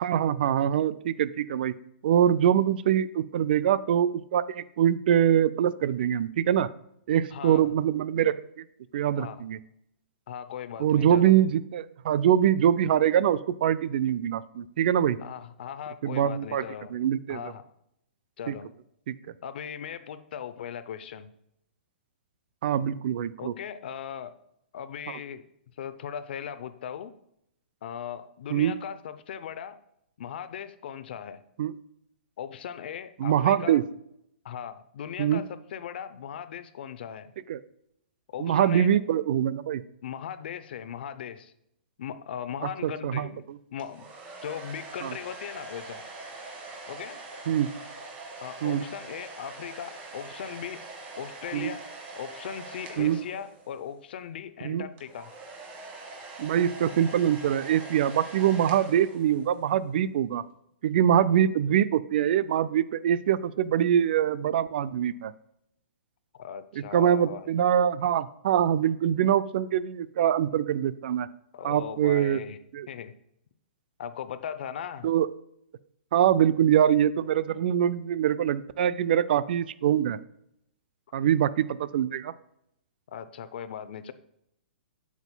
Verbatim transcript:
हाँ हाँ हाँ हाँ हाँ, ठीक है ठीक है भाई। और जो मतलब सही उत्तर देगा तो उसका एक पॉइंट प्लस कर देंगे हम, ठीक है ना। एक स्कोर हाँ मतलब मन में रखेंगे, उसको याद हाँ रखेंगे। हाँ, कोई बात और नहीं, जो भी चलो। जीते, हाँ जो भी जो भी हारेगा ना उसको पार्टी देनी होगी लास्ट में, ठीक है ना भाई। हाँ हाँ हाँ, फिर कोई बाद बात में नहीं, पार्टी चलो। कर लेंगे, मिलते हैं हाँ जब। हाँ, चलो। ठीक है, ठीक है। अभी मैं पूछता हूँ पहला क्वेश्चन। हाँ बिल्कुल भाई, करो। ओके। अ, हाँ। अभी स- थोड़ा सहेला पूछता हूँ। अ, दुनिया हम्म का सबसे बड़ा महादेश कौन सा है? हम्म, ऑप्शन ए अफ्रीका। महादेश। हाँ, दुनिया का हम्म सबसे बड़ा महादेश कौन सा है? ठीक है। ऑप्शन ए, महाद्वीप होगा ना भाई। महादेश है, महादेश। म, अ, महान अच्छा अच्छा, कंट्री। हाँ बताओ। म, जो बिग हाँ। कंट्री होती है ना, वैसा। Okay. Hmm hmm option A Africa, option B hmm Australia, option C hmm Asia, और ऑप्शन डी हम्म एंटार्क्टिका। भाई इसका सिंपल आंसर है एशिया। बाकी वो महादेश नहीं होगा, महाद्वीप होगा। क्योंकि महाद्वीप द्वीप होते हैं, ये महाद्वीप। एशिया सबसे बड़ी अ, बड़ा महाद्वीप है। अच्छा। इसका मैं मतलब बिना, हाँ हाँ हाँ बिल्कुल बिना ऑप्शन के भी इसका आंसर कर देता मैं। आप ओ भाई, अ, आपको पता था ना? तो हाँ बिल्कुल यार, ये तो मेरा जनरल नॉलेज भी मेरे को लगता है कि मेरा काफी स्ट्रोंग है। अभी बाकी पता चल जाएगा। अच्छा, कोई बात नहीं, चल।